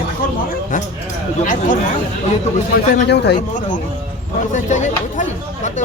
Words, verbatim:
hả phay phay mà cháu thầy phay phay